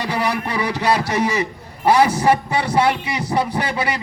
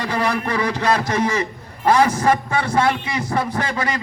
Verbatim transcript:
नौजवान को रोजगार चाहिए। आज सत्तर साल की सबसे बड़ी